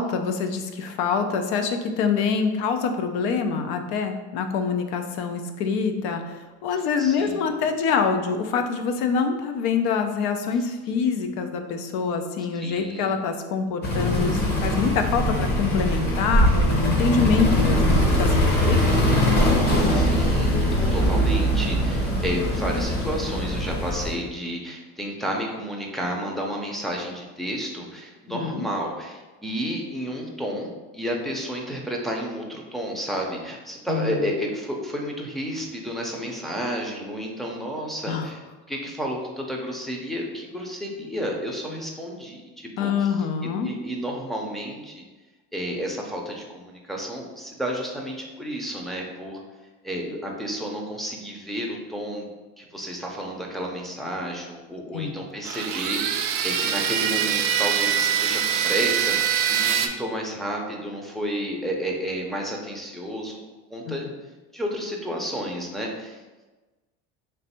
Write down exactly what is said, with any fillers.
Você diz que falta. Você acha que também causa problema até na comunicação escrita, ou às vezes mesmo Sim, até de áudio, o fato de você não estar vendo as reações físicas da pessoa, assim, o jeito que ela está sim. se comportando, isso faz muita falta para complementar o entendimento do que está sendo feito? Totalmente. É, várias situações eu já passei de tentar me comunicar, mandar uma mensagem de texto Hum, normal e em um tom e a pessoa interpretar em outro tom, sabe? Você tá, é, uhum. é, é, foi, foi muito ríspido nessa mensagem, ou então, nossa, por que que falou com tanta grosseria? Que grosseria? Eu só respondi, tipo, e, Aham. e- e normalmente é, essa falta de comunicação se dá justamente por isso, né? Por é, a pessoa não conseguir ver o tom que você está falando daquela mensagem, ou, ou então Sim. perceber é, que naquele momento talvez você esteja com pressa e digitou mais rápido, não foi é, é, é, mais atencioso por conta Hum. de outras situações, né?